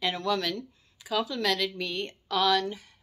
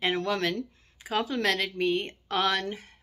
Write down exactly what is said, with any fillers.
and a woman complimented me on